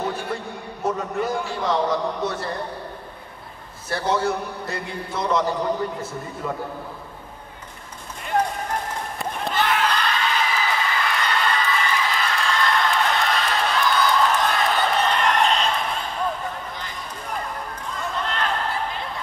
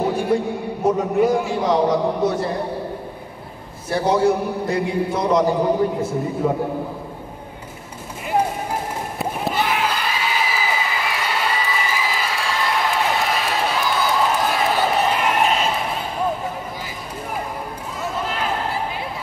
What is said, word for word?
Hồ Chí Minh một lần nữa đi vào là chúng tôi sẽ sẽ có hướng đề nghị cho đoàn thành phố Hồ Chí Minh phải xử lý kỷ luật.